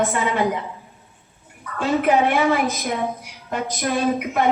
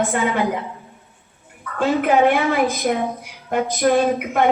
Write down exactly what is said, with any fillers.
അവസാനമല്ല. എനിക്കറിയാം ഐഷ, പക്ഷേ എനിക്ക്